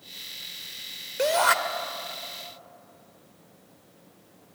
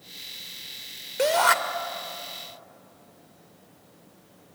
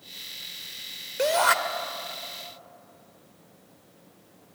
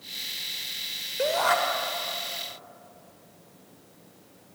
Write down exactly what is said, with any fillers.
(no speech)